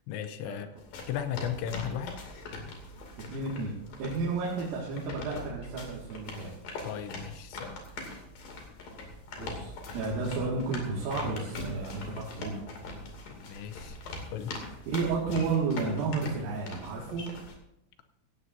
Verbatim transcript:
ماشي. آه، كده احنا كام كام واحد واحد. اتنين اتنين واحد عشان انت بدأت السنة السنة. طيب ماشي سهل. يعني ده سؤال ممكن يكون صعب بس هتعرف تقوله. ماشي قول لي. ايه أطول نهر في العالم عارفه؟